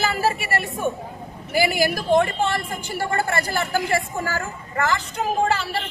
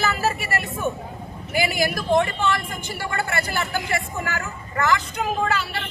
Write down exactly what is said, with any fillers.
అందరికీ తెలుసు నేను ఎందుకు ఓడిపోవాల్సి వచ్చిందో కూడా ప్రజలు అర్థం చేసుకున్నారు. రాష్ట్రం కూడా అందరూ